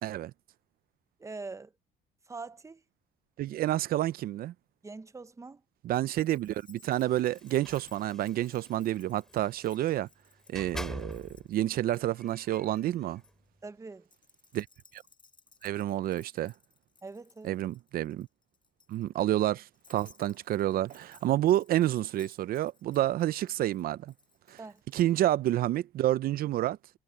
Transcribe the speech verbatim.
Evet. Ee, Fatih, Peki en az kalan kimdi? Genç Osman. Ben şey diye biliyorum. Bir tane böyle Genç Osman. Hani ben Genç Osman diye biliyorum. Hatta şey oluyor ya. eee Yeniçeriler tarafından şey olan değil mi o? Tabii. Devrim, devrim oluyor işte. Evet, evet. Evrim, devrim. Hı hı. Alıyorlar, tahttan çıkarıyorlar. Ama bu en uzun süreyi soruyor. Bu da hadi şık sayayım madem. Say. İkinci Abdülhamit, dördüncü Murat,